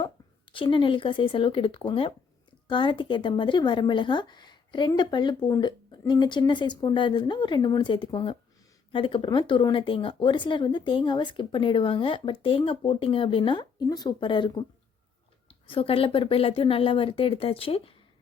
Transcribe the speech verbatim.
சின்ன நெல்லிக்காய் சைஸ் அளவுக்கு எடுத்துக்கோங்க. காரத்துக்கு ஏற்ற மாதிரி வரமிளகாய், ரெண்டு பல் பூண்டு, நீங்கள் சின்ன சைஸ் பூண்டாக இருந்ததுன்னா ஒரு ரெண்டு மூணு சேர்த்துக்கோங்க. அதுக்கப்புறமா துருவன தேங்காய். ஒரு சிலர் வந்து தேங்காவை ஸ்கிப் பண்ணிவிடுவாங்க, பட் தேங்காய் போட்டிங்க அப்படின்னா இன்னும் சூப்பராக இருக்கும். ஸோ கடலைப்பருப்பு எல்லாத்தையும் நல்லா வறுத்து எடுத்தாச்சு.